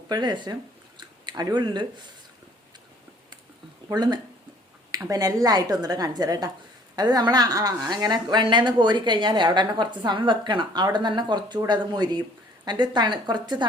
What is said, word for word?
ഉപ്പുള്ള taste അടിപൊളിയുണ്ട്, പൊള്ളുന്നു. അപ്പം എന്നെ എല്ലായിട്ടും ഒന്നുകൂടെ കാണിച്ചു തരാം കേട്ടോ. അത് നമ്മൾ അങ്ങനെ വെണ്ണയിൽ നിന്ന് കോരിക്കഴിഞ്ഞാൽ അവിടെ തന്നെ കുറച്ച് സമയം വെക്കണം. അവിടെ നിന്ന് തന്നെ കുറച്ചുകൂടെ അത് മൊരിയും. അതിൻ്റെ തണു കുറച്ച്